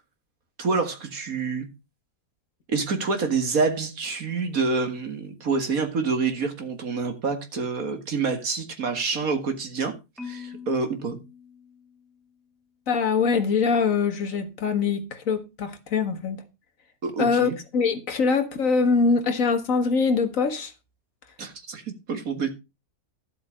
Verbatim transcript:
Toi, lorsque tu est-ce que toi, tu as des habitudes, hem, pour essayer un peu de réduire ton ton impact, heu, climatique, machin, au quotidien, heu, ou pas? Bah, ouais, déjà, heu, je jette pas mes clopes par terre, en fait. O Heu, OK. mes clopes, hem, j'ai un cendrier de poche. Moi, je